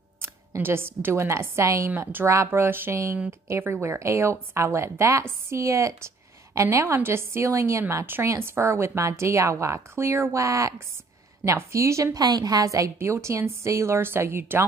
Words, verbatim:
And just doing that same dry brushing everywhere else. I let that sit. And now I'm just sealing in my transfer with my D I Y clear wax. Now, Fusion Paint has a built-in sealer, so you don't